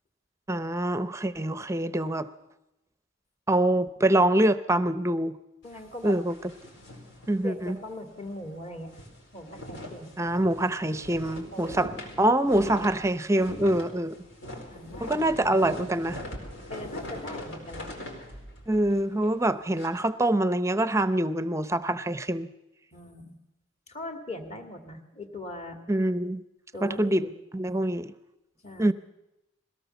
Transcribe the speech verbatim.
อา โอเค ๆ เดี๋ยวแบบ เอาไปลองเลือกปลาหมึกดู งั้นก็เออ แบบ ปก อือเปลฮี่ยนจากึ ปลาหมึกเป็นหมู อะไรอย่างเงี้ย หมูผัดไข่เค็ม อา หมูผัดไข่เค็ม หมูสับ อ๋อ หมูสับผัดไข่เค็ม เออ ๆ มันก็น่าจะอร่อยเหมือนกันนะ เออ น่าจะได้เหมือนกันนะ เออ เพราะว่าแบบเห็นร้านข้าวต้ม อะไรเงี้ย ก็ทำอยู่ เป็นหมูสับผัดไข่เค็ม อืม ก็มันเปลี่ยนได้หมดนะ ไอ้ตัว อืม ตัวววัตัถุดิบ ถุดิบ อะไรพวกนี้ ใช่ อืม